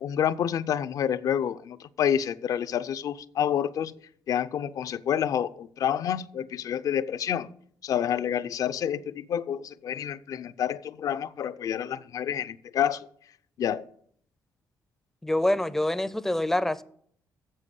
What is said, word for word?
un gran porcentaje de mujeres luego en otros países de realizarse sus abortos quedan como con secuelas o, o traumas o episodios de depresión. ¿Sabes? Al legalizarse este tipo de cosas se pueden implementar estos programas para apoyar a las mujeres en este caso. Ya. Yo, bueno, yo en eso te doy la razón.